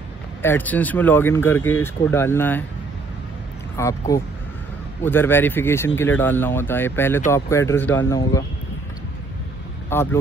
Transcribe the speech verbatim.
AdSense में login करके इसको डालना है आपको, उधर वेरिफिकेशन के लिए डालना होता है। पहले तो आपको एड्रेस डालना होगा, आप लोग